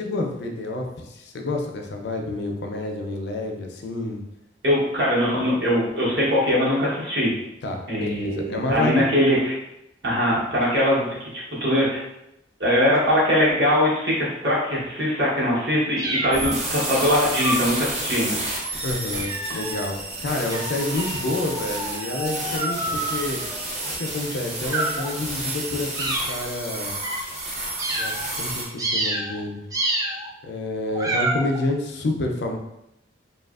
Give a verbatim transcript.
Chegou a ver The Office? Você gosta dessa vibe meio comédia, meio leve, assim? Eu, cara, eu, não- eu, eu sei qual que é, mas nunca assisti. Tá, beleza. É E uma tá ali vibe. naquele. Ah, tá naquela que tipo, tu lê. A galera fala que é legal, mas fica, será que assiste, será que não assiste? E, e tá ali no tá do ladinho, então nunca assisti. Uhum, legal. Cara, é uma série muito boa, velho. E ela é diferente porque o que acontece? Ela ela é dirigida por aquele cara. Nossa, eu não sei se é o nome dele. É, é um comediante super famoso.